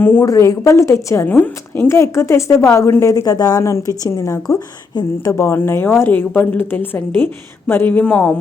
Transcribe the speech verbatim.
మూడు రేగుపళ్ళు తెచ్చాను. ఇంకా ఎక్కువ తెస్తే బాగుండేది కదా అని అనిపించింది నాకు. ఎంత బాగున్నాయో ఆ రేగుపండ్లు తెలుసండి. మరి ఇవి మా